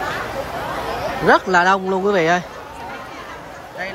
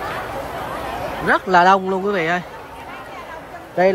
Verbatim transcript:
Rất là đông luôn quý vị ơi.